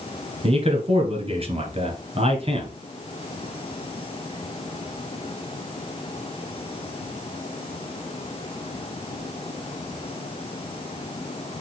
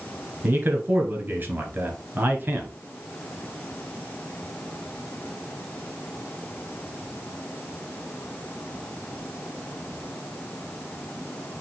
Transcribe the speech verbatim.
He could afford litigation like that. I can't.